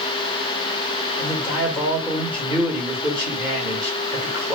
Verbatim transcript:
and the diabolical ingenuity with which he managed, at the